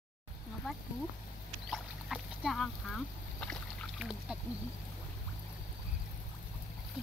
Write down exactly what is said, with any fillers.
Bắt thú ăn trang hả? Mình tận đi.